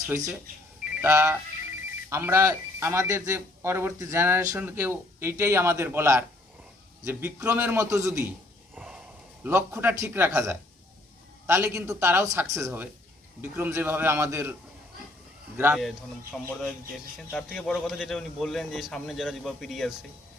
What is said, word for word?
হয়েছে। তা আমরা আমাদের যে পরবর্তী জেনারেশনকেও এইটাই আমাদের বলার যে বিক্রমের মতো যদি লক্ষ্যটা ঠিক রাখা যায় তাহলে কিন্তু তারাও সাকসেস হবে। বিক্রম যেভাবে আমাদের গ্রাম সম্বর্ধনা দিতে এসেছেন, তার থেকে বড় কথা যেটা উনি বললেন যে সামনে যারা যুবপিঢ়ি আছে